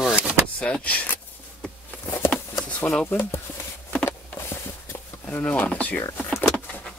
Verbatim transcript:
and such. Is this one open? I don't know on this here.